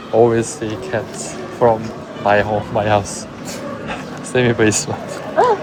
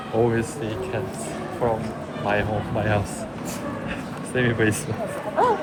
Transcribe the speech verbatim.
always see cats from my home, my house. Say me please.